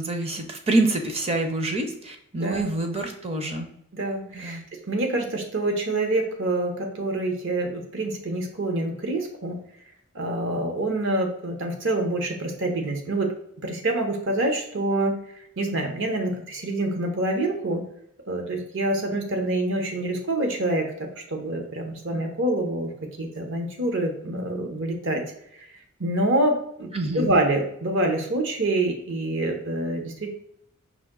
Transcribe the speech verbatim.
Зависит, в принципе, вся его жизнь, но и Да. выбор тоже. Да. Да. То есть мне кажется, что человек, э, который, э, в принципе, не склонен к риску, а, он, э, там в целом больше про стабильность. Ну вот про себя могу сказать, что, не знаю, мне, наверно, как-то серединка на половинку. Э, то есть я, с одной стороны, не очень рисковый человек, так чтобы прям сломя голову в какие-то авантюры, э, влетать. Но Мгм. бывали бывали случаи, и, э, действи